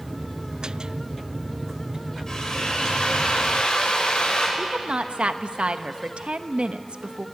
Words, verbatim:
He had not sat beside her for ten minutes before